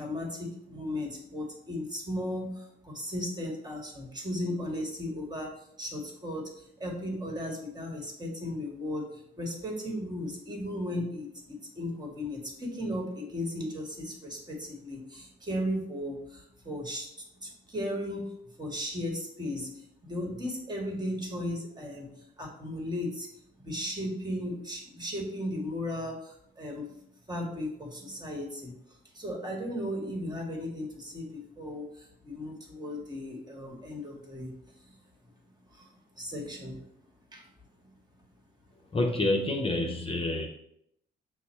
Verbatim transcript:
dramatic moment, but in small, consistent action, choosing honesty over shortcuts, helping others without expecting reward, respecting rules even when it, it's inconvenient, speaking up against injustice respectively, caring for for sh- caring for shared space. Though this everyday choice um, accumulates, reshaping sh- shaping the moral um, fabric of society. So I don't know if you have anything to say before we move towards the um, end of the section. Okay, I think there is uh,